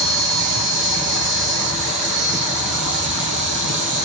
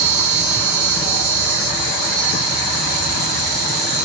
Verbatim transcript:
(no speech)